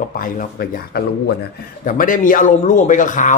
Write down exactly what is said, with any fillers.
ก็ไปเราก็อยากก็รู้นะแต่ไม่ได้มีอารมณ์ร่วมไปกับข่าว